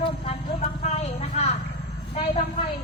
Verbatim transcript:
ร่วมกันด้วยบั้งไฟนะคะได้บั้งไฟ